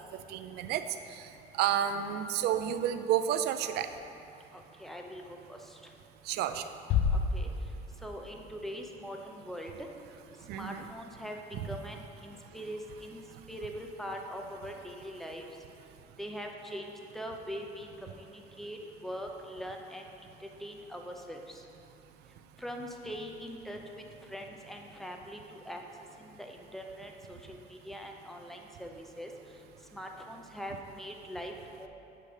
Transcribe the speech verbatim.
fifteen minutes. Um, so you will go first or should I? Okay, I will go first. Sure, sure. Okay, so in today's modern world, smartphones have become an inspira- inseparable part of our daily lives. They have changed the way we communicate, work, learn, and entertain ourselves. From staying in touch with friends and family to accessing the internet, social media, and online services, smartphones have made life more.